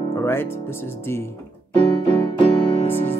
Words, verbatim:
All right, this is D. This is